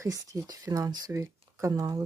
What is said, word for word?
захистіть фінансові канали.